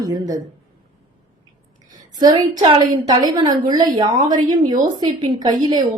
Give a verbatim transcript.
இருந்தது. சிறைச்சாலையின் தலைவன் அங்குள்ள யாவரையும் யோசேப்பின் கையிலே